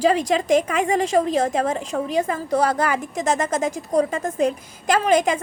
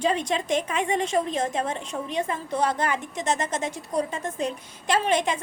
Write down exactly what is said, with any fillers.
पूजा विचारते काय झालं शौर्य. त्यावर शौर्य सांगतो अगं आदित्य दादा कदाचित कोर्टात असेल त्यामुळे त्याचा